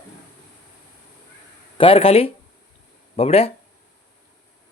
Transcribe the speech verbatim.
काय रे खाली बाबड्या?